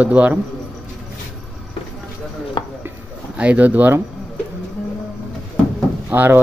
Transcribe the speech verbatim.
ద్వారం, ఐదో ద్వారం, ఆరవ